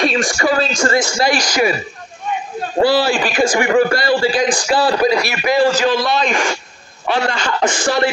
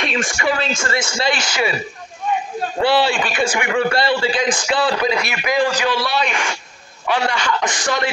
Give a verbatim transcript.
King's coming to this nation. Why? Because we rebelled against God. But if you build your life on the solid